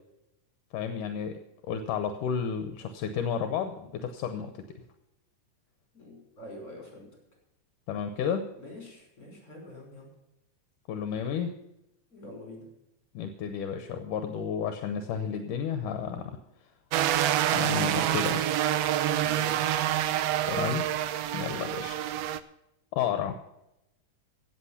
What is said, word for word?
فاهم يعني؟ قلت على طول شخصيتين ورا بعض بتخسر نقطتين. ايوه ايوه فهمتك. تمام كده. ماشي ماشي حلو يا عم، يلا. كله مية مية. يلا بينا. نبتدي يا باشا، وبرضو عشان نسهل الدنيا ه... كده. تمام. يلا يا باشا. أقرع.